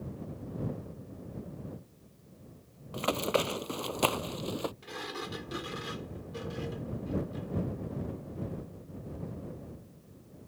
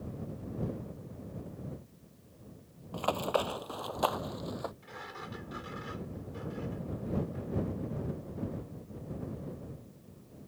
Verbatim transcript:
(no speech)